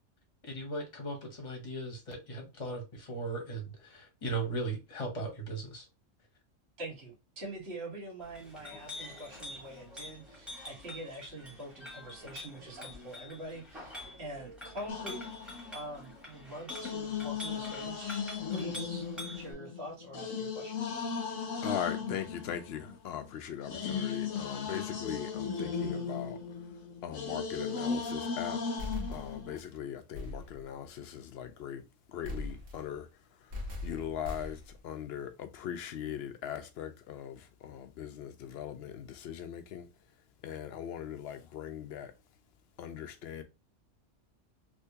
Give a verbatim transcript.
And you might come up with some ideas that you hadn't thought of before and, you know, really help out your business. Thank you. Timothy, I hope you don't mind my asking the question the way I did. I think it actually invoked a conversation, which is helpful for everybody. And Concrete, um, love to welcome to the stage. Please share your thoughts or ask your question. All right, thank you, thank you. I uh, appreciate the opportunity. Um, basically, I'm thinking about a market analysis app. Uh, basically, I think market analysis is like great, greatly underutilized, underappreciated aspect of uh, business development and decision making. And I wanted to like bring that understand